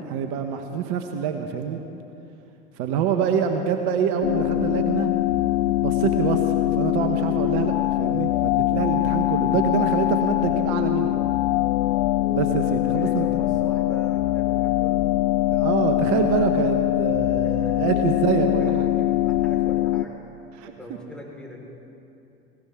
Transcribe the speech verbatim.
هنبقى محطوطين في نفس اللجنه، فاهمني؟ فاللي هو بقى ايه، اما كانت بقى ايه اول ما دخلنا اللجنه بصيت لي بصه، فانا طبعا مش عارف اقول لها لا، فاهمني؟ فاديت لها الامتحان كله، ده كده انا خليتها في ماده تجيب اعلى مني. بس يا سيدي خلصنا. اه تخيل بقى لو كانت قالت لي ازيك ولا حاجه.